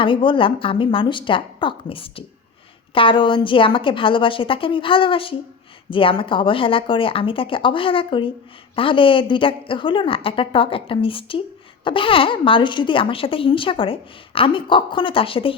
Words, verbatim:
আমি বললাম আমি মানুষটা টক মিষ্টি, কারণ যে আমাকে ভালোবাসে তাকে আমি ভালোবাসি, যে আমাকে অবহেলা করে আমি তাকে অবহেলা করি। তাহলে দুইটা হলো না, একটা টক একটা মিষ্টি। তবে হ্যাঁ, মানুষ যদি আমার সাথে হিংসা করে আমি কখনো তার সাথে